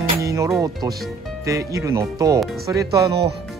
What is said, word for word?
に乗ろうとしているのと、それとあの